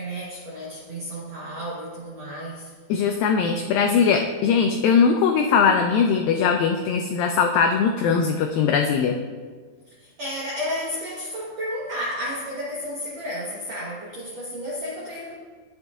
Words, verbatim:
frenético, né, tipo em São Paulo e tudo mais. Justamente. Brasília, gente, eu nunca ouvi falar na minha vida de alguém que tenha sido assaltado no trânsito aqui em Brasília. Era era isso que eu ia te fa perguntar, a respeito da questão de segurança, sabe, porque, tipo assim, eu sei que eu tô indo